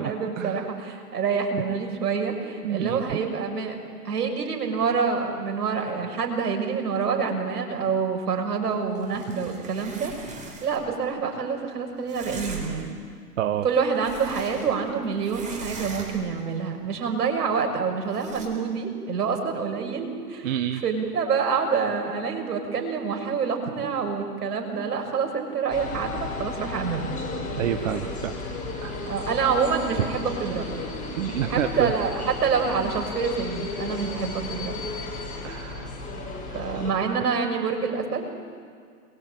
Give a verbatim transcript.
حابب بصراحة اريح دماغي شوية، اللي هو هيبقى هيجي لي من ورا من ورا حد هيجي لي من ورا وجع دماغ او فرهضة ونهدة والكلام ده. لا بصراحة بقى خلاص خلاص خلينا رايقين، اه كل واحد عنده حياته وعنده مليون حاجة ممكن يعملها، مش هنضيع وقت او مش هضيع مجهودي اللي هو اصلا قليل م-م. في ان انا بقى قاعدة انهد واتكلم واحاول اقنع والكلام ده. لا خلاص انت رأيك عاجبك خلاص روح اعمله. ايوه فعلا فعلا. آه، انا عموما مش بحب اخد رأي، حتى حتى لو على شخصية زيي انا مش بحب اخد رأي، مع ان انا يعني برج الاسد